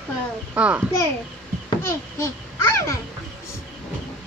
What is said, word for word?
어. 네.